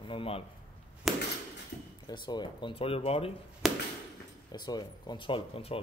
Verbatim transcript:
normal. Eso es, control your body. Eso es, control, control.